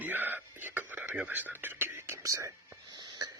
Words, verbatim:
Ya yıkılır arkadaşlar Türkiye'yi kimse